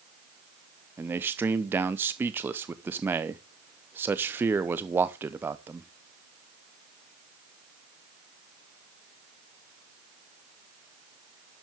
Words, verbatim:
and they streamed down speechless with dismay. Such fear was wafted about them.